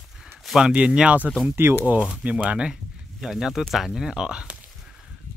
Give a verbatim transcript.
quàng điền nhau sẽ tống tiêu ồ miền ngoài này giờ nhau tôi trả như thế này ọ